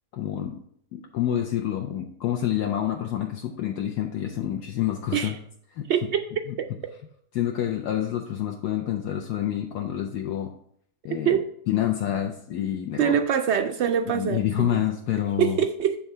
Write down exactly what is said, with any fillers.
como, ¿cómo decirlo? ¿Cómo se le llama a una persona que es súper inteligente y hace muchísimas cosas? Siento que a veces las personas pueden pensar eso de mí cuando les digo eh, finanzas y Suele negocios pasar, suele y pasar. idiomas, pero